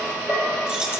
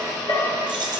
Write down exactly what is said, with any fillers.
(no speech)